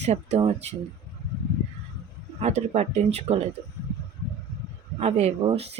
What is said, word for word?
శబ్దం వచ్చింది. అతడు పట్టించుకోలేదు. అవేవో